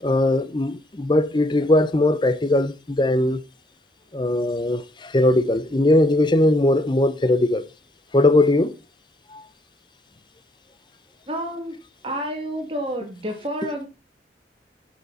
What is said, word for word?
uh, m- but it requires more practical than uh, theoretical. Indian education is more more theoretical. What about you? Um, I would uh, differ